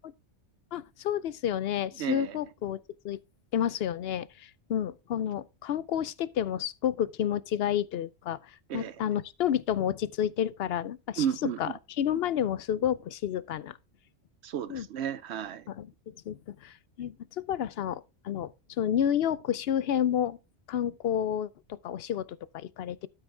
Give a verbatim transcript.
あ、そうですよね。すごええく落ち着いてますよね。うん、この観光しててもすごく気持ちがいいというか、ま、あええの人々も落ち着いてるから、なんかうんうんうん。静か、昼間でもすごく静かな、そうでうん、すね。はい。あ落ち着いた。え、松原さん、あの、そのニューヨーク周辺も観光とかお仕事とか行かれて